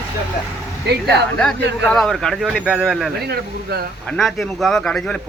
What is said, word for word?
அவர் கடைசி வரையும் பேசவே இல்லை. அதிமுகவை கடைசி வரையும்